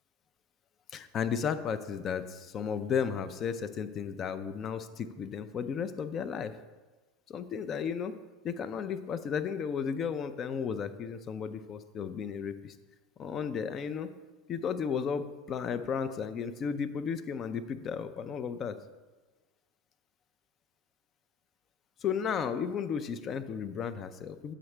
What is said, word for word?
And the sad part is that some of them have said certain things that would now stick with them for the rest of their life. Some things that, you know, they cannot live past it. I think there was a girl one time who was accusing somebody falsely of being a rapist on there. And, you know, she thought it was all plan, uh, pranks and games. Till the police came and they picked her up and all of that. So now, even though she's trying to rebrand herself, people